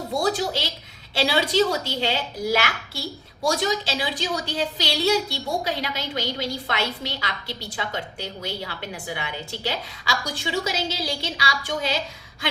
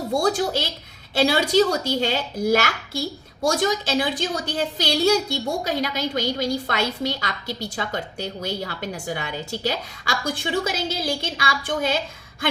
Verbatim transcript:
वो जो एक एनर्जी होती है लैक की, वो जो एक एनर्जी होती है फेलियर की, वो कहीं ना कहीं ट्वेंटी ट्वेंटी फाइव में आपके पीछा करते हुए यहाँ पे नजर आ रहे हैं। ठीक है, आप कुछ शुरू करेंगे लेकिन आप जो है